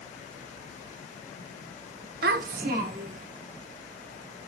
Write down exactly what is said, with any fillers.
Upsell.